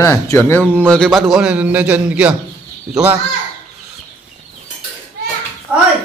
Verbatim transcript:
Này, chuyển cái cái bát đũa lên, lên trên kia, chỗ khác. Ơi.